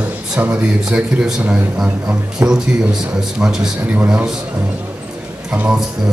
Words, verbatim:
some of the executives, and I, I'm, I'm guilty as, as much as anyone else, uh, come off the